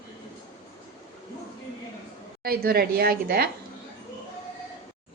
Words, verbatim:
ಇದು ರೆಡಿ ಆಗಿದೆ.